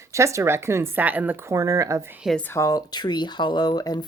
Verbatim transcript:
Chester Raccoon sat in the corner of his hol- tree hollow and